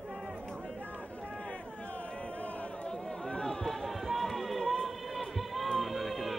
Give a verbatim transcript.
andare a chiedere